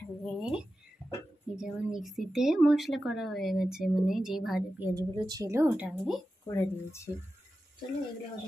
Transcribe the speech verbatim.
এই যে আমার মিক্সিতে মশলা করা হয়ে গেছে, মানে যেই ভাজা পেঁয়াজগুলো ছিল ওটা আমি করে দিয়েছি। চলো এগুলো